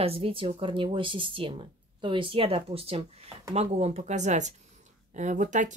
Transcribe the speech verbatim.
развитию корневой системы. То есть я, допустим, могу вам показать э, вот такие